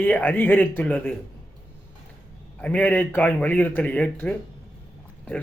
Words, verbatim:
அதிகரித்துள்ளது. அமெரிக்காவின் வலியுறுத்தலை ஏற்று